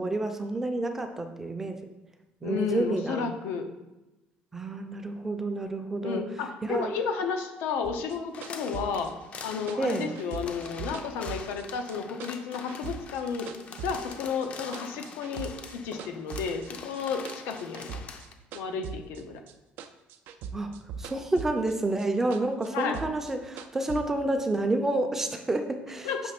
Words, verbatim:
森はそんなになかったっていうイメージ。うん、おそら湖が。く。ああ、なるほど、なるほど。うん。あ、でもいや、今話したお城のところは、あの、あれですよ、あの、直子さんが行かれたその国立の博物館がそこの、その端っこに位置しているので、そこ近くにあります。もう歩いて行けるぐらい。あ、そうなんですね。いや、なんかそのはい。話、私の友達何もして、し